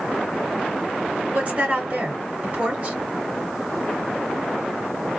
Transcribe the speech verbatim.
What's that out there? A porch?